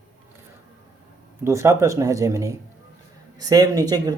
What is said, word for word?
दूसरा प्रश्न है जेमिनी, सेब नीचे गिरते